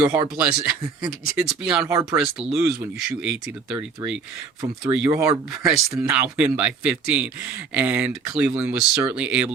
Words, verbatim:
You're hard-pressed. It's beyond hard-pressed to lose when you shoot eighteen to thirty-three from three. You're hard-pressed to not win by fifteen. And Cleveland was certainly able